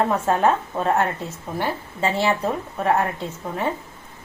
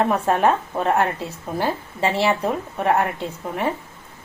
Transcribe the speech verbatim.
மசாலா ஒரு அரை டீஸ்பூனு, தனியாத்தூள் ஒரு அரை டீஸ்பூனு,